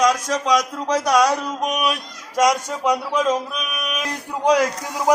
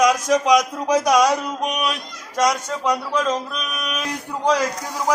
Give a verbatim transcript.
चारशे पाच रुपये दहा रुपये, चारशे पाच रुपये डोंगर, वीस रुपये, एकतीस रुपये.